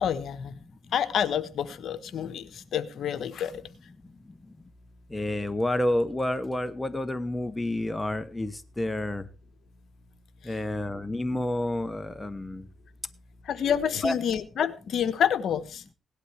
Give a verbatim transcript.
Oh yeah, I I love both of those movies. They're really good. Uh, what, o- what what what other movie are is there? Uh, Nemo. uh, Um, Have you ever seen the Incred- the Incredibles?